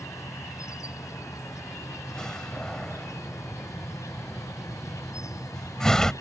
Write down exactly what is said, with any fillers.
(no speech)